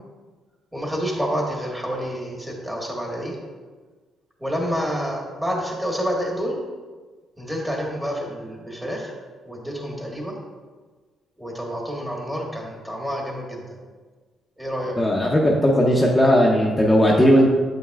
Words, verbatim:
وما خدوش مع بعض غير حوالي ست او سبع دقايق. ولما بعد ست او سبع دقايق دول نزلت عليهم بقى في بالفراخ واديتهم تقليبه وطلعتهم من على النار، كان طعمها جامد جدا. ايه رايك؟ على فكره الطبخه دي شكلها يعني انت جوعتني